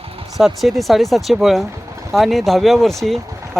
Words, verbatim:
सातशे ते साडेसातशे फळं आणि दहाव्या वर्षी